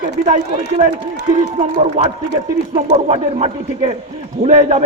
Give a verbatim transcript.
বিদায় করেছিলেন তিরিশ নম্বর ওয়ার্ড থেকে, তিরিশ নম্বর ওয়ার্ডের মাটি থেকে ভুলে যাবে।